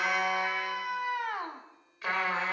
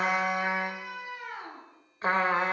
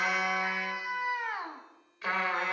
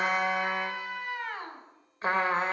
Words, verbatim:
(no speech)